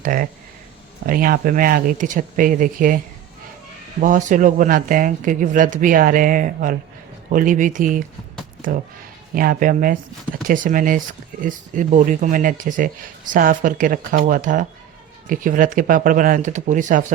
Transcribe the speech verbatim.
है। और यहाँ पे मैं आ गई थी छत पे। ये देखिए बहुत से लोग बनाते हैं क्योंकि व्रत भी आ रहे हैं और होली भी थी। तो यहाँ पे अब मैं अच्छे से मैंने इस, इस इस बोरी को मैंने अच्छे से साफ़ करके रखा हुआ था क्योंकि व्रत के पापड़ बनाने थे तो पूरी साफ